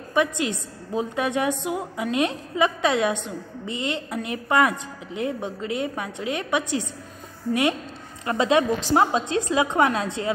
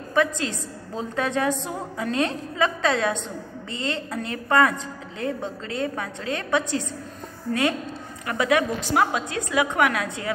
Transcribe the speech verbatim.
पच्चीस बोलता जाशू अने लखता जाशू। बे अने पांच एटले बगड़े पांचड़े पच्चीस ने आ बधा बॉक्स में पच्चीस लखवाना छे।